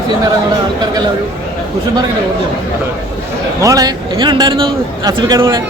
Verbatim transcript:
സിനിമയുടെ ആൾക്കാർക്കെല്ലാം ഒരു കുശുമ്പറങ്ങിന്റെ ബോധ്യമാണ്. മോളെ എങ്ങനെ ഉണ്ടായിരുന്നത് ആസിഫിക്കയുടെ കൂടെ?